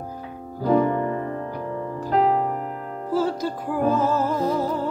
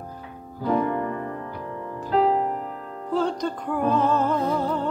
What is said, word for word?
Put the cross